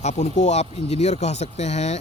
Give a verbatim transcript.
आप उनको आप इंजीनियर कह सकते हैं,